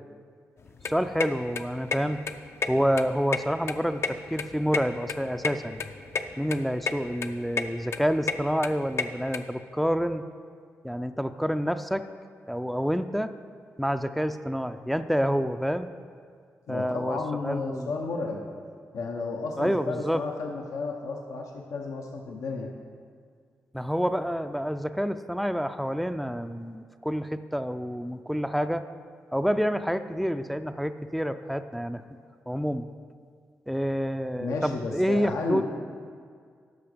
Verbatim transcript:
سؤال حلو، انا فاهم. هو هو صراحة مجرد التفكير فيه مرعب أس- اساسا. مين اللي هيسوق ال- الذكاء الاصطناعي ولا البني ادم؟ انت بتقارن، يعني انت بتقارن نفسك او او انت مع الذكاء الاصطناعي، يا انت يا هو، فاهم؟ هو فهو طبعا السؤال. سؤال مرعب. يعني لو اصلا ايوه الذكاء الاصطناعي بالظبط. خد مكانك خلاص مبقاش ليك لازمه اصلا في الدنيا. ما هو بقى بقى الذكاء الاصطناعي بقى حوالينا في كل حتة أو من كل حاجة، أو بقى بيعمل حاجات كتير، بيساعدنا في حاجات كتيرة في حياتنا يعني عموما. إيه، ماشي، طب بس إيه هي حلول؟ هل